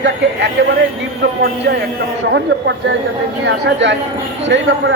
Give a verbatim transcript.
একেবারে নিম্ন পর্যায়ে একদম সহজ পর্যায়ে যাতে নিয়ে আসা যায় সেই ব্যাপারে